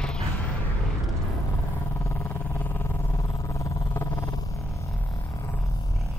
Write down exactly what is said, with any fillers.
(no speech)